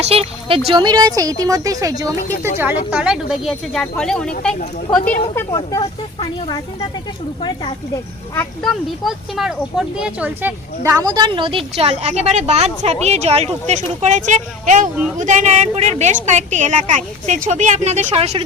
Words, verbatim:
জমি রয়েছে ইতিমধ্যে সেই জমি কিন্তু জলের তলায় ডুবে গিয়েছে, যার ফলে অনেকটাই ক্ষতির মুখে পড়তে হচ্ছে স্থানীয় বাসিন্দা থেকে শুরু করে চাষিদের। একদম বিপদ সীমার ওপর দিয়ে চলছে দামোদর নদীর জল, একেবারে বাঁধ ঝাঁপিয়ে জল ঢুকতে শুরু করেছে উদয়নারায়ণপুরের বেশ কয়েকটি এলাকায়। সেই ছবি আপনাদের সরাসরি